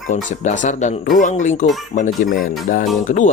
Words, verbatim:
konsep dasar dan ruang lingkup manajemen. Dan yang kedua,